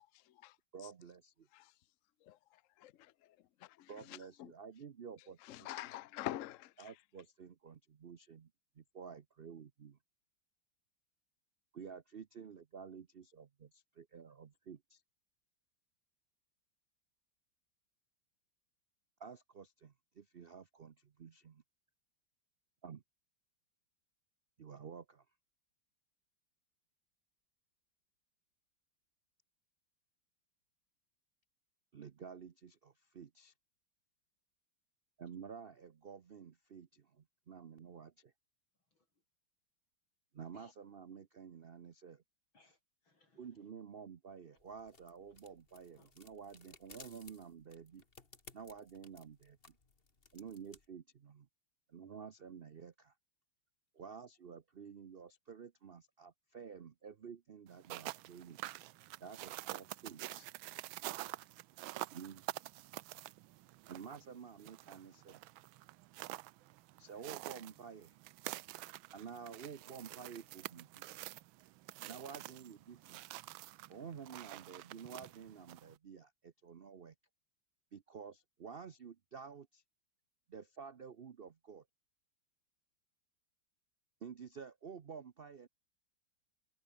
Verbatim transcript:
God bless you. God bless you. I give you opportunity to ask for same contribution before I pray with you. We are treating legalities of the spirit uh, of faith. Ask Austin if you have contribution. Um, you are welcome. Legalities of faith. Emra a govern faith. Na me no wache. Na masama meka nyina ne se untumi mom baye. Wa da wo bom baye. Na wa den honhom nam baabi. Na wa den nam baabi. No nye faith no. No ho asem na yeka. Whilst you are praying, your spirit must affirm everything that you are praying. That is called faith. The master man can say, "Say, oh, bombay, and now oh, bombay for me. Now what do you do? Oh, home number, you know what number there? It will not work because once you doubt the fatherhood of God, and he said, oh, bombay."